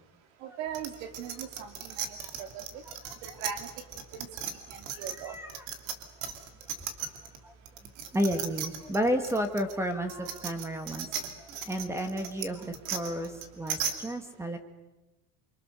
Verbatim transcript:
Opera is definitely something I have struggled with. The dramatic intensity can be a lot. I agree, but I saw a performance of Camera once, and the energy of the chorus was just electric.